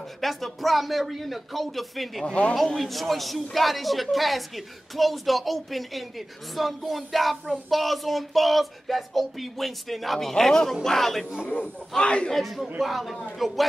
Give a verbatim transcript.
That's the primary and the co-defendant. Uh-huh. Only choice you got is your casket. Close the open-ended. Son gonna die from bars on bars. That's Opie Winston. I'll be uh-huh. extra wildin'. I extra wildin'.